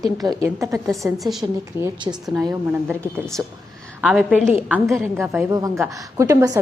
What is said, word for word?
ఇంట్లో ఎంత పెద్ద సెన్సేషన్ని క్రియేట్ చేస్తున్నాయో మనందరికీ తెలుసు. ఆమె పెళ్లి అంగరంగ వైభవంగా కుటుంబ